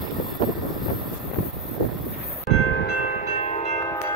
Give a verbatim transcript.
(no speech)